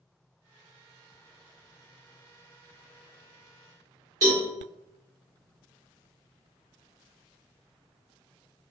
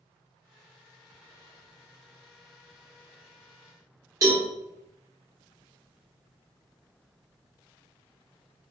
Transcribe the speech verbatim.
(no speech)